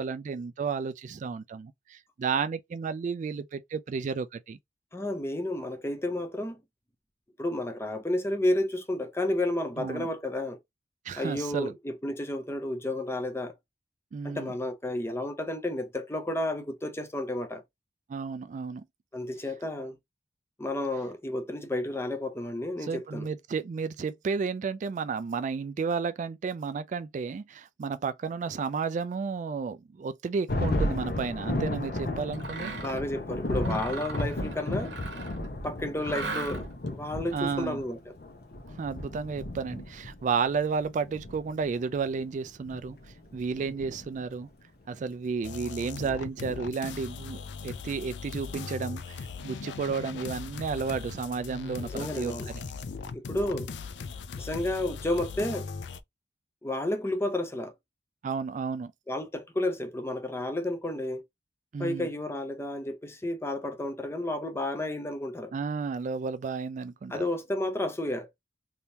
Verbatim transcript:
అంటే ఎంతో ఆలోచిస్తా ఉంటాము. దానికి మళ్ళీ వీళ్ళు పెట్టే ప్రెషర్ ఒకటి. ఆ! మెయిను మనకైతే మాత్రం ఇప్పుడు మనకు రాకపోయినా సరే వేరేది చూసుకుంటాం. కానీ వీళ్ళు మనం అవును. బతకనివ్వరు కదా! అయ్యో! అస్సలు. ఎప్పటినుంచో చదువుతున్నాడు ఉద్యోగం రాలేదా? అంటే హ్మ్. మనకు ఎలా ఉంటదంటే నిద్దట్లో కూడా అవి గుర్తొచ్చేస్తూ ఉంటాయన్నమాట. అవును. అవును. అందుచేత మనం ఈ ఒత్తిడి నుంచి బయటకి రాలేకపోతున్నామని సో, నేను ఇప్పుడు చెప్తాను. మీరు చె మీరు చెప్పేదేంటంటే, మన మన ఇంటి వాళ్ళకంటే, మనకంటే, మన పక్కనున్న సమాజము ఒత్తిడి ఎక్కువుంటుంది మన పైన. అంతేనా మీరు చెప్పాలనుకుంది? బాగా చెప్పారు. ఇప్పుడు వాళ్ళ లైఫ్‌ల కన్నా పక్కింటోళ్ళ లైఫ్‌లు వాళ్ళయి ఆ! చూసుకుంటామనమాట. అద్భుతంగా చెప్పారండి. వాళ్ళది వాళ్ళు పట్టించుకోకుండా ఎదుటి వాళ్ళేం చేస్తున్నారు? వీళ్ళేం జేస్తున్నారు? అసలు వీ వీళ్ళేం సాధించారు? ఇలాంటి గు ఎత్తి ఎత్తి చూపించడం, బుచ్చి పొడవడం ఇవన్నీ అలవాటు సమాజంలో ఉన్న ప్రతి నిజంగానండి. అవును. ఒక్కరికి. ఇప్పుడు నిజంగా ఉద్యోగమొస్తే వాళ్ళే కుళ్ళిపోతారసల. అవును. అవును. వాళ్ళు తట్టుకోలేరసల. ఇప్పుడు మనకు రాలేదనుకోండి, పైకి హ్మ్. అయ్యో! రాలేదా అని జెప్పేసి బాధపడుతూ ఉంటారు గానీ, లోపల బానే అయిందనుకుంటారు. ఆ! లోపల బా అదే అయిందనుకుంటారు. వస్తే మాత్రం అసూయ.